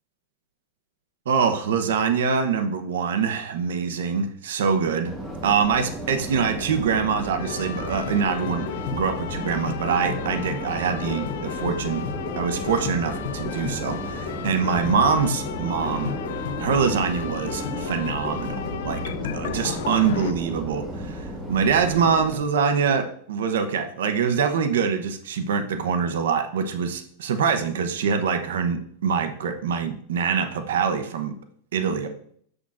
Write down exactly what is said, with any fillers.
Oh, lasagna, number one, amazing, so good. Um, I it's you know I had two grandmas, obviously, but uh, and not everyone grew up with two grandmas, but I I did I had the the fortune I was fortunate enough to do so, and my mom's mom, her lasagna was phenomenal, like uh, just unbelievable. My dad's mom's lasagna was okay, like it was definitely good. It just she burnt the corners a lot, which was surprising because she had like her my gr- my Nana Papali from Italy